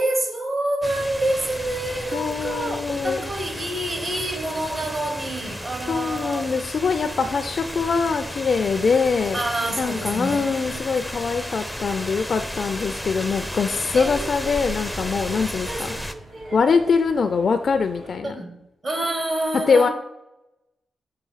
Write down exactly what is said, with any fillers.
そうなんですね。なんかお高いいいいいものなのに、あそうなんです。すごいやっぱ発色は綺麗で、ら、ああ、そうなんか、うですね。ーん、すごい可愛かったんでよかったんですけども、ガッサガサで、なんかもう、なんていうんですか、割れてるのがわかるみたいな。うん、う縦割ーん。